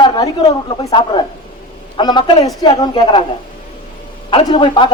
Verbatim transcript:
நரிக்குற ரூட்ல போய் சாப்பிடுறாரு. அந்த மக்களை எஸ்டி ஆகணும்னு கேக்குறாங்க. அழைச்சிட்டு போய் பாக்க